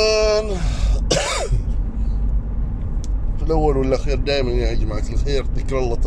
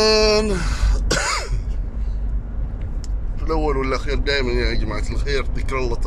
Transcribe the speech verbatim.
في الأول والأخير دائما يا جماعة الخير ذكر الله